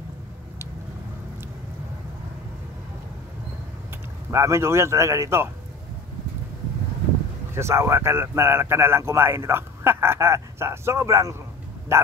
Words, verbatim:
Maraming durian talaga dito. Sasawa ka na, ka na lang kumain nito. Sa sobrang